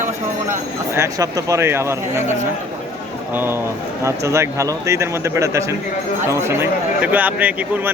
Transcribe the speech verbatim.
এক সপ্তাহ পরে আবার নামবেন না? ও আচ্ছা, যাক ভালো। তো ঈদের মধ্যে বেড়াতে আসেন, সমস্যা নেই। তো আপনি কি কুরবানি